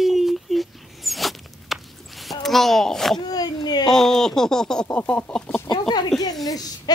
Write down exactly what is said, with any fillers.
Oh, oh goodness. Oh. Y'all gotta get in this shade.